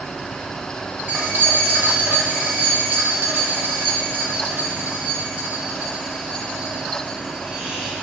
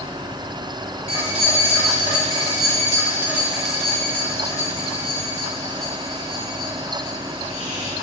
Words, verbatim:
(no speech)